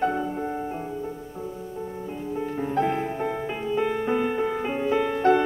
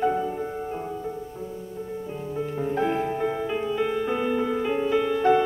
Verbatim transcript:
(no speech)